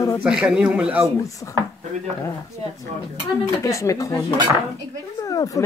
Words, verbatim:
سخنيهم الاول. مفيش ميكروفون.